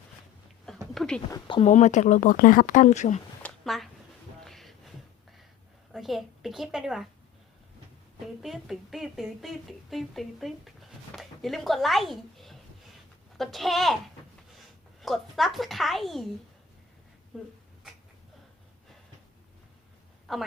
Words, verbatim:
พูดผิดผมเอามาจากโรบล็อกนะครับท่านผู้ชมมาโอเคปิดคลิปกันดีกว่าตื้อตื้อตื้อตื้อตื้อตื้อตื้อตื้อตื้ออย่าลืมกดไลค์กดแชร์กดซับสไครบ์